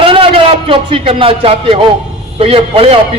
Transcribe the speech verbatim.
अगर आप चौकसी करना चाहते हो तो ये बड़े ऑफिस